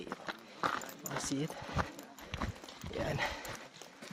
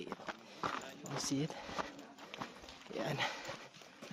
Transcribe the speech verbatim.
You see it? Yan.